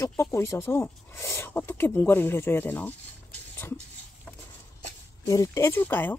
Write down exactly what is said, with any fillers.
뚝 뻗고 있어서 어떻게 분갈이를 해줘야 되나? 참, 얘를 떼줄까요?